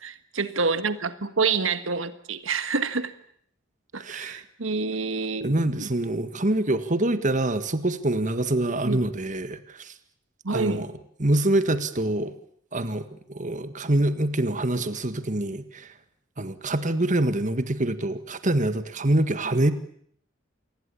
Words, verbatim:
ちょっとなんかかっこいいなと思って。へえ。なんで、その髪の毛をほどいたらそこそこの長さがあるのうん。で、あはい。の、娘たちと、あの、髪の毛の話をするときに、あの、肩ぐらいまで伸びてくると、肩に当たって髪の毛跳ね